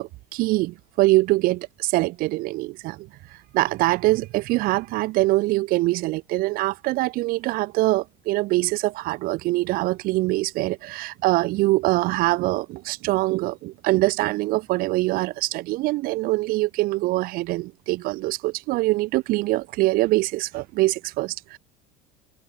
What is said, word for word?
key for you to get selected in any exam. That that is, if you have that, then only you can be selected. And after that, you need to have the, you know basis of hard work. You need to have a clean base where uh, you uh, have a strong uh, understanding of whatever you are studying, and then only you can go ahead and take all those coaching, or you need to clean your clear your basics for, basics first.